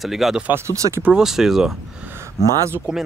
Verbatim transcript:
Tá ligado? Eu faço tudo isso aqui por vocês, ó. Mas o comentário